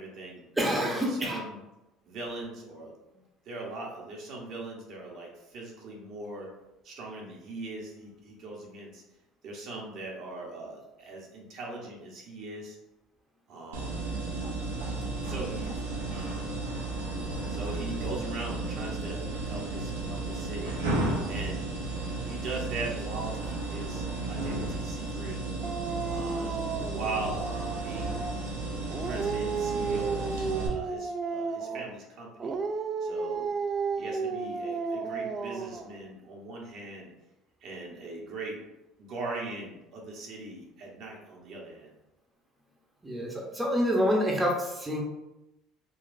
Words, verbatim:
everything. Some villains, or there are a lot. There's some villains that are like physically more stronger than he is. He, he goes against. There's some that are uh, as intelligent as he is. Um, so so he goes around and tries to help his help his city, and he does that while he keeps his identity secret, um, while being president and C E O of uh, his uh, his family's company. So he has to be a, a great businessman on one hand and a great guardian of the city at night on the other hand. Yeah, so, so in this moment I have seen